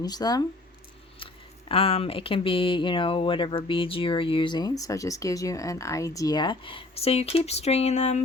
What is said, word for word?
them. Um, it can be, you know, whatever beads you're using, so it just gives you an idea. So you keep stringing them